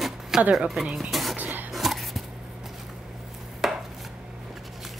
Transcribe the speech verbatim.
other opening and